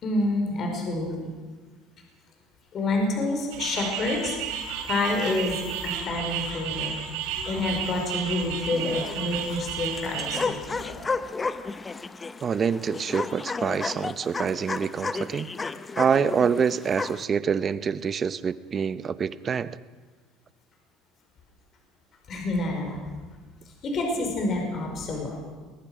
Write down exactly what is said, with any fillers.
Mm, absolutely. Lentils, shepherd's pie is a fan favorite, and I've gotten really good at making stir fries with it. Oh, lentil shepherd's pie sounds surprisingly comforting. I always associated lentil dishes with being a bit bland. Not at all. You can season them up so well.